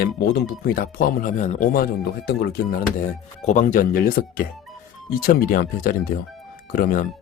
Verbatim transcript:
모든 부품이 다 포함을 하면 오만 원 정도 했던 걸로 기억나는데 고방전 열여섯 개 이천 밀리암페어짜리인데요. 그러면